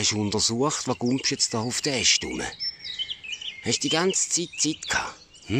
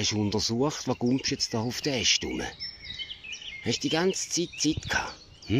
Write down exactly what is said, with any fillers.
Hast du untersucht, was kommst jetzt da auf den Äst unten? Hast du die ganze Zeit Zeit gehabt? Hm?